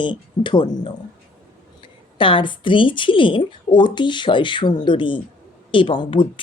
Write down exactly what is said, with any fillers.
ধন্য। তার স্ত্রী ছিলেন অতিশয় সুন্দরী এবং বুদ্ধি